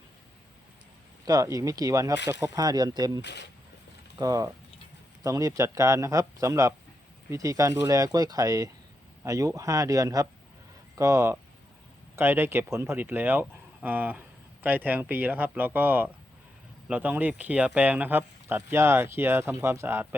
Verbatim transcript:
ก็อีกไม่กี่วันครับจะครบห้าเดือนเต็มก็ต้องรีบจัดการนะครับสำหรับวิธีการดูแลกล้วยไข่อายุห้าเดือนครับก็ใกล้ได้เก็บผลผลิตแล้วใกล้แทงปีแล้วครับแล้วก็เราต้องรีบเคลียร์แปลงนะครับตัดหญ้าเคลียร์ทำความสะอาด